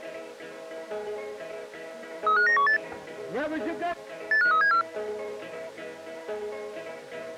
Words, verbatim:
Where would you go?